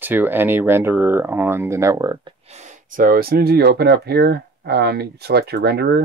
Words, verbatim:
to any renderer on the network. So as soon as you open up here, um, you select your renderer,